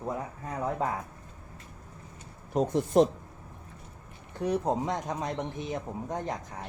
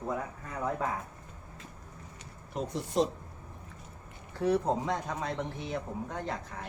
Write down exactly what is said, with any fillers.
ตัวละห้าร้อยบาทถูกสุดๆคือผมอะทำไมบางทีผมก็อยากขาย